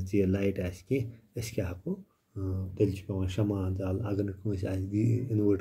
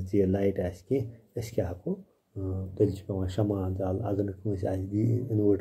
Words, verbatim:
ये लाइट आस कि अस क्या हेको तेल च पेवान शमा दाल अगर नूं कٲnٛسہِ आसि इन्वर्टर